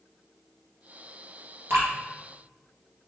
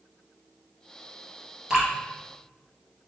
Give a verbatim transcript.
(no speech)